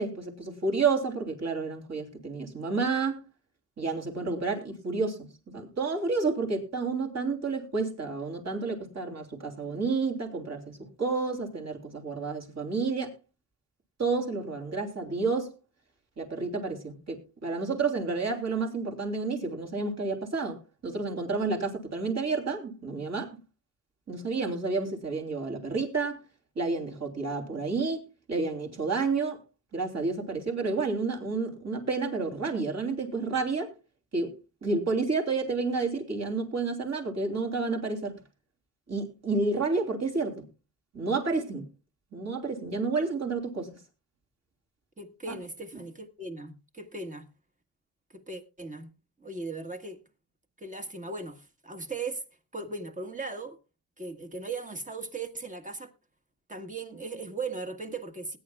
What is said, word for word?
Después se puso furiosa porque, claro, eran joyas que tenía su mamá, y ya no se pueden recuperar, y furiosos. O sea, todos furiosos porque a uno tanto les cuesta, a uno tanto le cuesta armar su casa bonita, comprarse sus cosas, tener cosas guardadas de su familia. Todos se lo robaron. Gracias a Dios, la perrita apareció. Que para nosotros en realidad fue lo más importante en un inicio, porque no sabíamos qué había pasado. Nosotros encontramos la casa totalmente abierta, no mi mamá, no sabíamos, no sabíamos si se habían llevado a la perrita, la habían dejado tirada por ahí, le habían hecho daño. Gracias a Dios apareció, pero igual, una, un, una pena, pero rabia, realmente después rabia, que, que el policía todavía te venga a decir que ya no pueden hacer nada porque nunca van a aparecer. Y, y rabia porque es cierto, no aparecen, no aparecen, ya no vuelves a encontrar tus cosas. Qué pena, Ah, Stephanie, qué pena, qué pena, qué pena. Oye, de verdad que qué lástima. Bueno, a ustedes, por, bueno, por un lado, que, que no hayan estado ustedes en la casa también es, es bueno de repente porque si